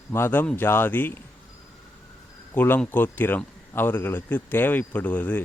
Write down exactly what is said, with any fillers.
மதம், ஜாதி, குலம், கோத்திரம் அவர்களுக்கு தேவைப்படுவது